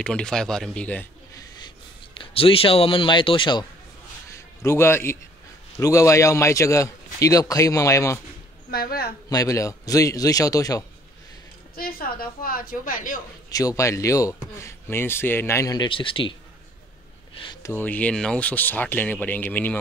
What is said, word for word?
Twenty five R M B का है। Zuishao aman mai toshao ruga ruga wa yao mai chaga iga可以吗？买吗？买不了，买不了。最最少多少？最少的话九百六。九百六 means nine hundred sixty, तो ये नौ सौ साठ लेने पड़ेंगे मिनिमम।